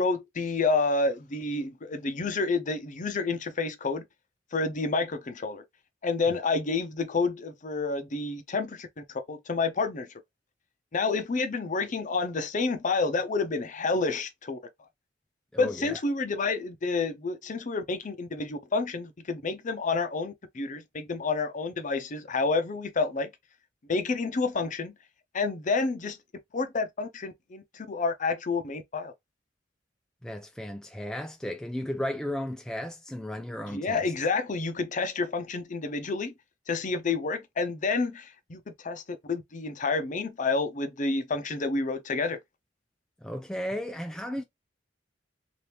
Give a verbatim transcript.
wrote the uh, the the user the user interface code for the microcontroller, and then I gave the code for the temperature control to my partner to. Now, if we had been working on the same file, that would have been hellish to work on. But oh, since yeah. we were divided, the since we were making individual functions, we could make them on our own computers, make them on our own devices, however we felt like, make it into a function, and then just import that function into our actual main file. That's fantastic. And you could write your own tests and run your own yeah, tests. Yeah, exactly. You could test your functions individually to see if they work, and then you could test it with the entire main file with the functions that we wrote together. Okay. And how did